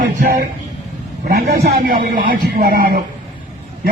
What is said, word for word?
அமைச்சர் ரங்கசாமி அவர்கள் ஆட்சிக்கு வராரோ